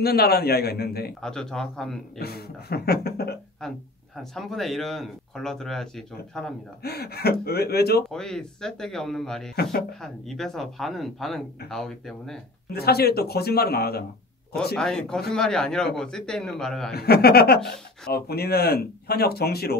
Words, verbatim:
끊는다라는 이야기가 있는데 아주 정확한 얘기입니다. 한, 한 삼분의 일은 걸러들어야지 좀 편합니다. 왜, 왜죠? 거의 쓸데기 없는 말이 한 입에서 반은 반은 나오기 때문에. 근데 사실 또 거짓말은 안 하잖아. 거, 아니 거짓말이 아니라고 쓸데있는 말은 아니고. 어, 본인은 현역 정시로